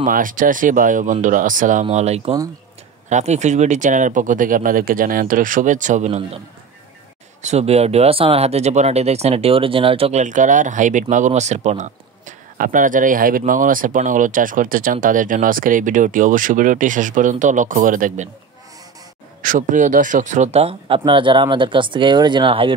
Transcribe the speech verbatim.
Master সে ভাই ও বন্ধুরা আসসালামু আলাইকুম। রাফি ফিশবিডি চ্যানেলের পক্ষ থেকে আপনাদেরকে জানাই আন্তরিক শুভেচ্ছা অভিনন্দন। সো বিয়ার ডিওয়ার্স, আমার হাতে যে পোনাটি দেখছেন এটি অরিজিনাল চকলেট কালার হাইব্রিড মাগুর মাছের পোনা। আপনারা যারা এই হাইব্রিড মাগুর মাছের পোনাগুলো চাষ করতে চান তাদের জন্য আজকের এই ভিডিওটি অবশ্যই ভিডিওটি শেষ পর্যন্ত লক্ষ্য করে দেখবেন। সুপ্রিয় দর্শক শ্রোতা, আপনারা যারা আমাদের কাছ থেকে অরিজিনাল হাইব্রিড